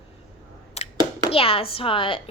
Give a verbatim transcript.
Yeah, it's hot.